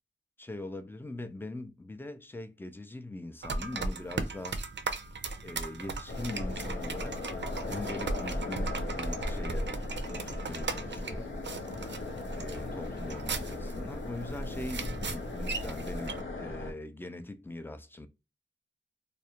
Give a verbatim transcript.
şey olabilirim. Be- benim bir de şey gececil bir insanım. Onu biraz daha e, yetişkin bir insan olarak gündelik uykuyu bir şeye oturtmaya çalışıyorum. E, toplum organizasyonuna. O yüzden şey demişler benim e, genetik mirasçım.